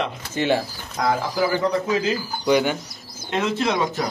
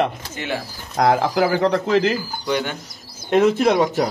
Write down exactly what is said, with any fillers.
চিলা আর আপনার আমি কথা কই দিই কই দেন এই যে চিলার বাচ্চা